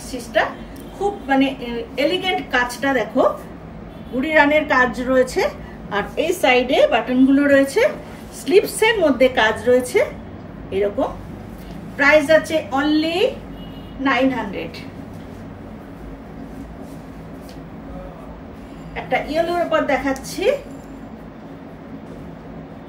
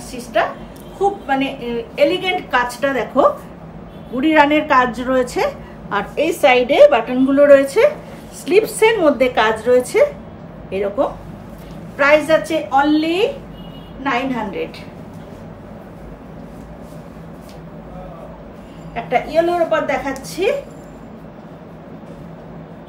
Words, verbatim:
চিজটা খুব মানে এলিগেন্ট কাজটা দেখো, বুড়ি রানের কাজ রয়েছে, আর এই সাইডে বাটন গুলো রয়েছে, স্লিপস এর মধ্যে কাজ রয়েছে এরকম। প্রাইস আছে অনলি নাইন হান্ড্রেড। একটা ইয়েলোর উপর দেখাচ্ছি,